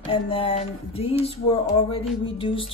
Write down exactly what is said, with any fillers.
And then these were already reduced